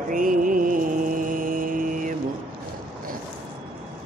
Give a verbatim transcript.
الرحيم